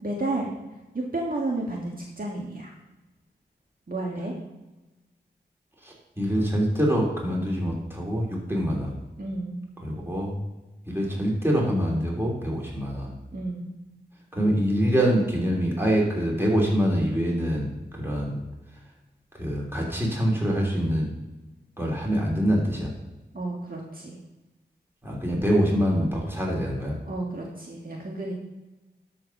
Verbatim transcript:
매달 육백만 원을 받는 직장인이야. 뭐 할래? 일을 절대로 그만두지 못하고 육백만 원. 음. 그리고 일을 절대로 하면 안 되고 백오십만 원. 음. 그럼 이 일이라는 개념이 아예 그 백오십만 원 이외에는 그런 그 가치 창출을 할 수 있는 걸 하면 안 된다는 뜻이야? 어, 그렇지. 아, 그냥 백오십만 원 받고 살아야 되는 거야? 어, 그렇지. 그냥 근근히